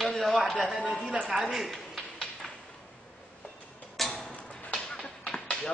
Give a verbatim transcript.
ثانية واحدة هنادي لك عليه.